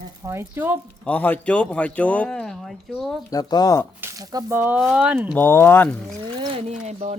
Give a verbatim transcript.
หอยจุ๊บอ๋อหอยจุ๊บหอยจุ๊บหอยจุ๊บแล้วก็แล้วก็บอนบอนเออนี่ไงบอน